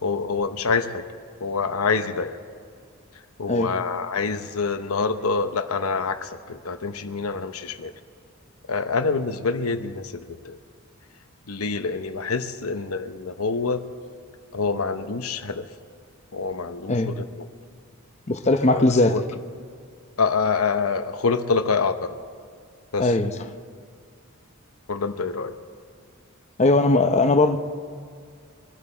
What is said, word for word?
هو هو مش عايز حاجة، هو عايز يضايقك. هو ايوه. عايز النهارده، لا انا عكسك، انت هتمشي يمين انا همشي شمال. آه، انا بالنسبه لي هي دي الناس اللي بتتضايق. ليه؟ لاني بحس ان ان هو هو ما عندوش هدف، هو ما عندوش وجهه ايوه، نظر. مختلف معاك هو هو لذاتك. آه آه آه خلق تلقائي اعتقد. بس ايوه صح. ولا انت ايه رايك؟ ايوه انا انا برضه